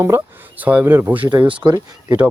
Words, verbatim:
আমরা সয়াবিনের ভুসিটা ইউজ করি, এটা